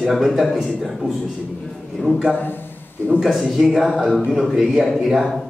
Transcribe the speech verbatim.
se da cuenta que se traspuso ese límite, que nunca, que nunca se llega a donde uno creía que era